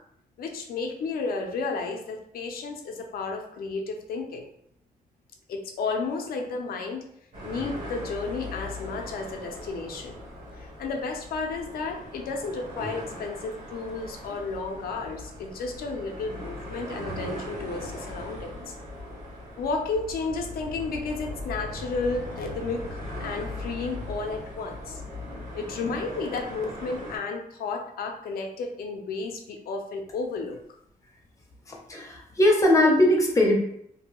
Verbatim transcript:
which make me re- realize that patience is a part of creative thinking. It's almost like the mind needs the journey as much as the destination. And the best part is that it doesn't require expensive tools or long hours. It's just a little movement and attention towards the surroundings. Walking changes thinking because it's natural, rhythmic, and freeing all at once. It reminds me that movement and thought are connected in ways we often overlook. Yes, and I've been exper-